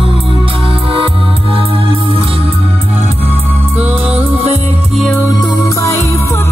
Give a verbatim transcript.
(no speech)